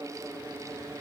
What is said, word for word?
(no speech)